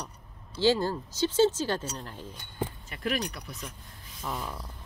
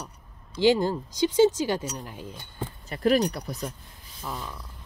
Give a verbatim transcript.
얘는 십 센티미터가 되는 아이예요. 자, 그러니까 벌써 어,